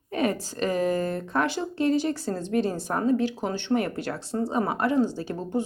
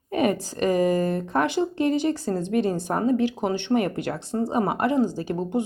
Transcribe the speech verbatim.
Evet, eee, karşılık geleceksiniz bir insanla bir konuşma yapacaksınız ama aranızdaki bu buz